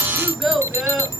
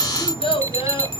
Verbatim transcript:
You go, girl.